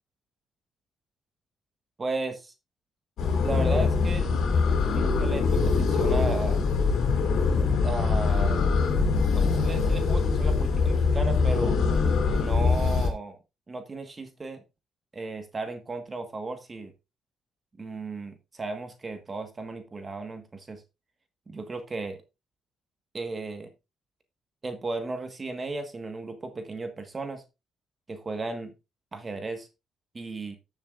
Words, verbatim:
Pues la verdad es que nunca le he puesto atención a, a- o sea, sí le, sí le pongo atención a la política mexicana, pero no, no tiene chiste eh, estar en contra o a favor si mm, sabemos que todo está manipulado, ¿no? Entonces, yo creo que eh, el poder no reside en ella, sino en un grupo pequeño de personas que juegan ajedrez y